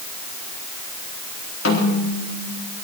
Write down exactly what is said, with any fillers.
(no speech)